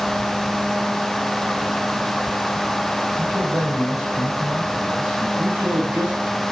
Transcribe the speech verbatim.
Muito bem, muito bem.